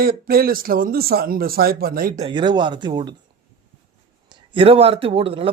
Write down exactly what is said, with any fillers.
பிளேலிஸ்ட்டில் வந்து சா சாய்ப்பா நைட்டு இரவு ஆரத்தி ஓடுது இரவு ஆரத்தி ஓடுது நல்லா